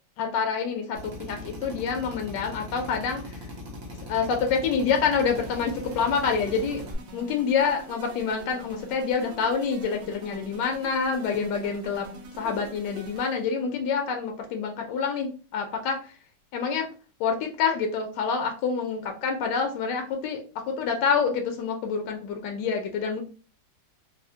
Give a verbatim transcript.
Antara ini nih, satu pihak itu dia memendam atau kadang uh, satu pihak ini dia karena udah berteman cukup lama kali ya, jadi mungkin dia mempertimbangkan, oh, maksudnya dia udah tahu nih jelek-jeleknya ada di mana, bagian-bagian gelap sahabatnya ada di mana, jadi mungkin dia akan mempertimbangkan ulang nih, apakah emangnya worth it kah gitu kalau aku mengungkapkan, padahal sebenarnya aku tuh aku tuh udah tahu gitu semua keburukan-keburukan dia gitu. Dan